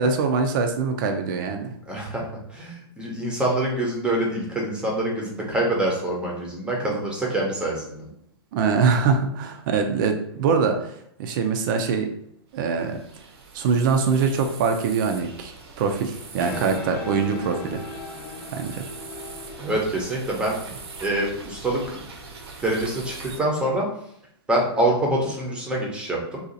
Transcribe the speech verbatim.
Selçuk Ormancı sayesinde mi kaybediyor yani? İnsanların gözünde öyle değil. Ka- İnsanların gözünde kaybederse ormancı yüzünden, kazanırsa kendi sayesinde. Ee, Evet, evet. Bu arada şey mesela şey e, sunucudan sunucuya çok fark ediyor hani profil yani karakter oyuncu profili bence. Evet, kesinlikle. Ben e, ustalık derecesine çıktıktan sonra ben Avrupa Batı sunucusuna geçiş yaptım.